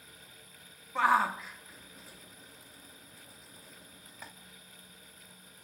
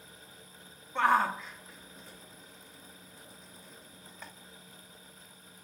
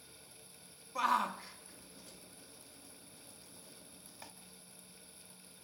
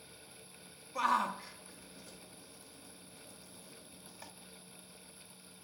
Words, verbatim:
Fuck!